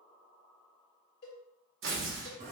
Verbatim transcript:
(no speech)